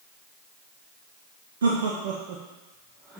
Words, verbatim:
(no speech)